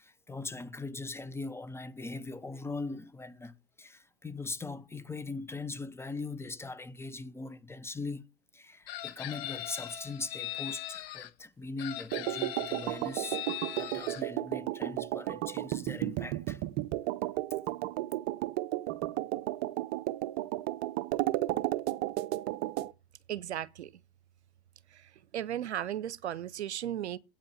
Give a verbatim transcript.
It also encourages healthier online behavior overall. When uh, people stop equating trends with value, they start engaging more intentionally. They comment with substance, they post with meaning, they consume with awareness. That doesn't eliminate trends, but it changes their impact. Exactly. Even having this conversation make